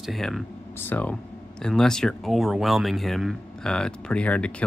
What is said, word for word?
to him. So unless you're overwhelming him, uh, it's pretty hard to kill